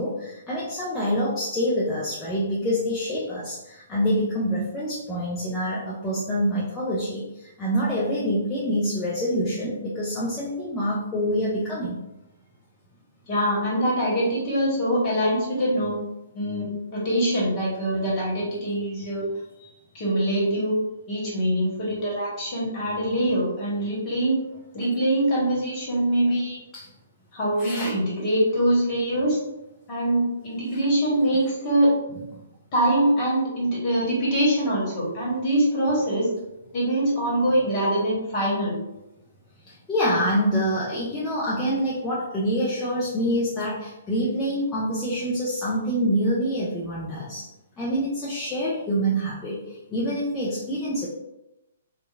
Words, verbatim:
I mean, some dialogues stay with us, right? Because they shape us and they become reference points in our uh, personal mythology. And not every replay needs resolution because some simply mark who we are becoming. Yeah, and that identity also aligns with the no, mm, notation, like uh, that identity is uh, cumulative. Each meaningful interaction add a layer, and replay, replaying conversation may be how we integrate those layers. And integration makes the time and int- uh, repetition also. And this process remains ongoing rather than final. Yeah, and uh, you know, again, like what reassures me is that replaying conversations is something nearly everyone does. I mean, it's a shared human habit, even if we experience it